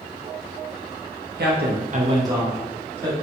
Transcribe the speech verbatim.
Captain, I went on.